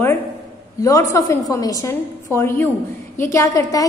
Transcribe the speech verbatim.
और lots of information for you. ये क्या करता है?